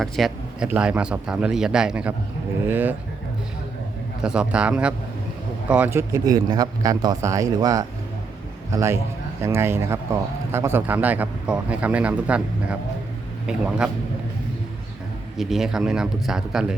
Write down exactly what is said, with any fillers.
ทักแชทแอดไลน์มาสอบถามรายละเอียดได้นะครับหรือจะสอบถามนะครับอุปกรณ์ชุดอื่นๆนะครับการต่อสายหรือว่าอะไรยังไงนะครับก็ทักมาสอบถามได้ครับก็ให้คำแนะนำทุกท่านนะครับไม่หวงครับยินดีให้คำแนะนำปรึกษาทุกท่านเลย